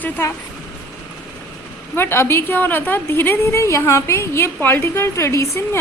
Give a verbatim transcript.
था। बट अभी क्या हो रहा था, धीरे धीरे यहाँ पे ये पॉलिटिकल ट्रेडिशन में